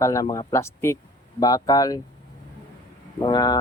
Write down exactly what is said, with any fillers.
metal na mga plastic, bakal, mga